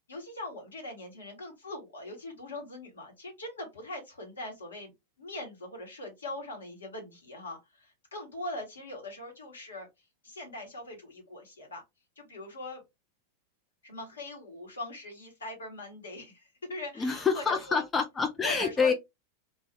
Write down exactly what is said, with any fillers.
尤其像我们这代年轻人更自我，尤其是独生子女嘛，其实真的不太存在所谓面子或者社交上的一些问题哈。更多的其实有的时候就是现代消费主义裹挟吧，就比如说什么黑五、双十一、Cyber Monday，就是或者说或者说对。